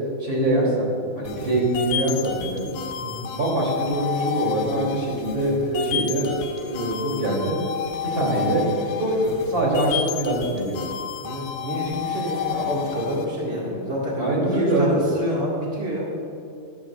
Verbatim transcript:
şeyle yersen, hani pide ekmeğiyle yersen böyle bambaşka bir doyumluluğu var. Aynı şekilde şeyde burgerde bir taneyle sadece açlık biraz veriyor. Minicik bir şey yok. Avukada bir şey yani. Zaten bir tane ısırıyor ama bitiyor ya.